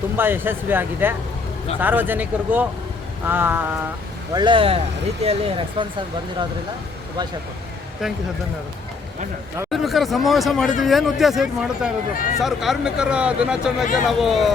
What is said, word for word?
ತುಂಬ ಯಶಸ್ವಿಯಾಗಿದೆ. ಸಾರ್ವಜನಿಕರಿಗೂ ಒಳ್ಳೆ ರೀತಿಯಲ್ಲಿ ರೆಸ್ಪಾನ್ಸ್ ಆಗಿ ಬಂದಿರೋದ್ರಿಂದ ಶುಭಾಶಯ ಕೊಡ್ತೀನಿ. ಥ್ಯಾಂಕ್ ಯು ಸರ್, ಧನ್ಯವಾದ. ಕಾರ್ಮಿಕರ ಸಮಾವೇಶ ಮಾಡಿದ್ವಿ, ಏನು ಉದ್ದೇಶ ಇಟ್ಟು ಮಾಡ್ತಾ ಇರೋದು ಸರ್? ಕಾರ್ಮಿಕರ ದಿನಾಚರಣೆಗೆ ನಾವು